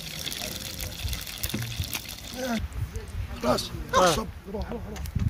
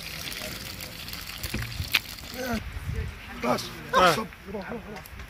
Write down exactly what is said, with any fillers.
بس اخصب روح روح روح